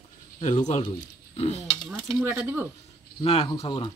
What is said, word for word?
local রুই মাছের মুড়াটা দিব না এখন খাবো না